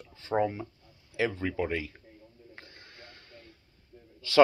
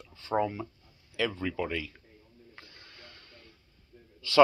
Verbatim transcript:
from everybody.